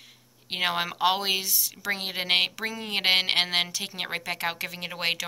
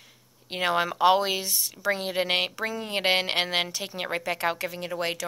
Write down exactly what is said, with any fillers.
you know, I'm always bringing it in, bringing it in and then taking it right back out, giving it away,